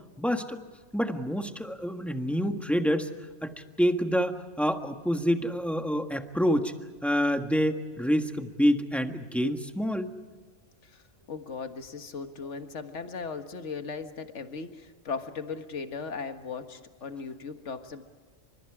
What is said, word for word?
But, but most uh, new traders uh, take the uh, opposite uh, uh, approach. Uh, they risk big and gain small. Oh God, this is so true. And sometimes I also realize that every profitable trader I have watched on YouTube talks